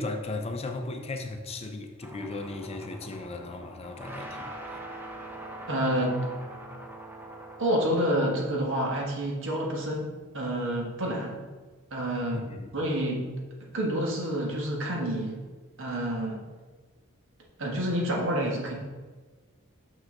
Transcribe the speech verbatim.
转转方向会不会一开始很吃力？就比如说你以前学金融的，然后马上要转 I T。呃，澳洲的这个的话，I T 教的不深，呃，不难，呃，嗯所以更多的是就是看你，呃，呃，就是你转过来也是可以。